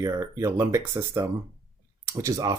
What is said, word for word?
your, your limbic system, which is often